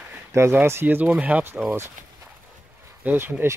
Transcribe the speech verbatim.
Da sah es hier so im Herbst aus. Das ist schon echt